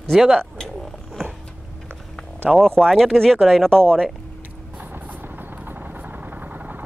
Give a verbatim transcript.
Giếc ạ. Cháu khoái nhất cái giếc ở đây nó to đấy.